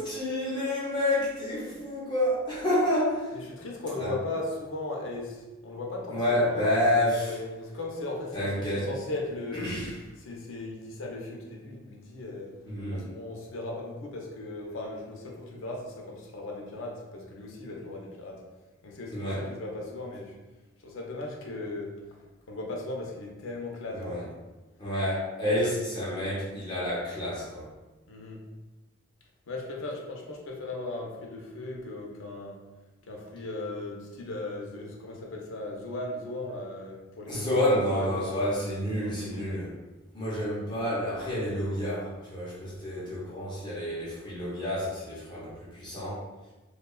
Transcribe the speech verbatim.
Stylé mec, t'es fou quoi. Et je suis triste qu'on le voit pas souvent Ace. On le voit pas tant. Ouais, bah. C'est comme c'est en fait c'est censé être le. C'est, c'est, il dit ça à le film au début, il lui dit euh, mm-hmm. on se verra pas beaucoup parce que. Enfin, le seul fois que tu le verras, c'est quand tu seras le roi des pirates, parce que lui aussi il va être le roi des pirates. Donc c'est aussi pour ça qu'il ne le voit pas souvent, mais je, je trouve ça dommage que, qu'on le voit pas souvent parce qu'il est tellement classe. Ouais, ouais. Ace, c'est un mec, il a la classe quoi. Mm-hmm. Ouais, je préfère, je pense, je pense que je préfère avoir un fruit de feu qu'un, qu'un fruit euh, style, euh, comment ça s'appelle ça, Zoan, Zoan euh, pour les Zoan, non, non, Zoan c'est nul, c'est nul. Moi j'aime pas, après il y a les Logia, tu vois, je sais pas si t'es, t'es au courant, s'il y a les, les fruits Logia, ça c'est les fruits un peu plus puissants.